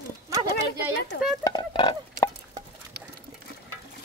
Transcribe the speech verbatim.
Más de ya, ya.